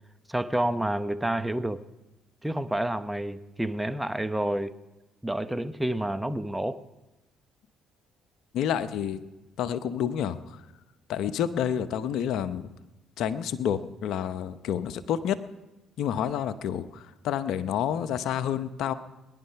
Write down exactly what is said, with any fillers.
sao cho mà người ta hiểu được, chứ không phải là mày kìm nén lại rồi đợi cho đến khi mà nó bùng nổ. Nghĩ lại thì tao thấy cũng đúng nhở. Tại vì trước đây là tao cứ nghĩ là tránh xung đột là kiểu nó sẽ tốt nhất, nhưng mà hóa ra là kiểu tao đang đẩy nó ra xa hơn. Tao